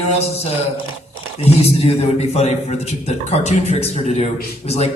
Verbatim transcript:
What else is, uh, that he used to do that would be funny for the, the cartoon trickster to do? It was like